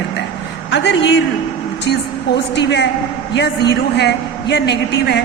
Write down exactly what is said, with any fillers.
अगर ये चीज़ पॉजिटिव है या ज़ीरो है या नेगेटिव है